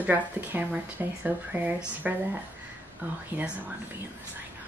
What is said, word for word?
Dropped the camera today, so prayers for that. Oh, he doesn't want to be in the sign.